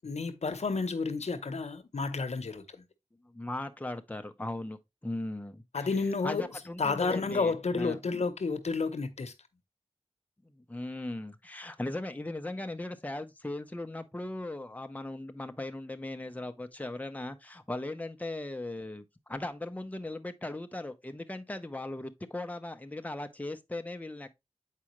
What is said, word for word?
నీ పెర్ఫార్మన్స్ గురించి అక్కడ మాట్లాడడం జరుగుతుంది. మాట్లాడతారు. అవును. హ్మ్. అది నిన్ను అదొకటుంటుందిలెండి. సాధారణంగా ఒత్తిడిలో ఆ! ఒత్తిడిలోకి ఒత్తిడిలోకి నెట్టేస్తుంది. హ్మ్. నిజమే. ఇది నిజంగానే ఎందుకంటే సేల్స్ సేల్స్‌లో ఉన్నప్పుడు ఆహ్, మనం ఉండ్ మన పైనుండే మేనేజర్ అవ్వచ్చు, ఎవరైనా వాళ్ళేంటంటే అంటే అందరి ముందు నిలబెట్టి అడుగుతారు. ఎందుకంటే అది వాళ్ళ వృత్తి కూడానా. ఎందుకంటే అలా చేస్తేనే వీళ్ళని